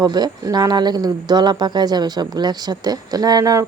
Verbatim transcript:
হবে, না নাহলে কিন্তু দলা পাকায় যাবে সবগুলো একসাথে। তো নাড়া